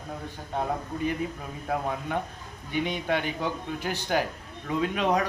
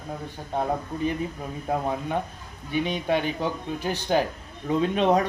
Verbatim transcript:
আপনাদের সাথে আলাপ করিয়ে দিই প্রমিতা মান্না, যিনি তার একক প্রচেষ্টায় রবীন্দ্রভারতী